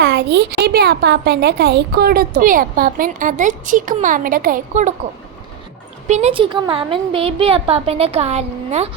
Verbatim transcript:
അരി ബേബി അപ്പാപ്പൻ്റെ കൈ കൊടുത്തു. ബേബി അപ്പാപ്പൻ അത് ചിക്കു മാമയുടെ കൈ കൊടുക്കും. പിന്നെ ചിക്കു മാമൻ ബേബി അപ്പാപ്പൻ്റെ കാലിന്